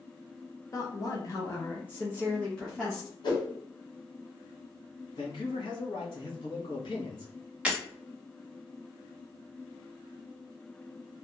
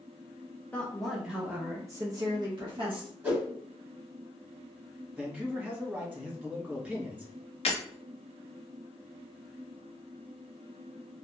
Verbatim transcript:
Not one, however, sincerely professed. Vancouver has a right to his political opinions.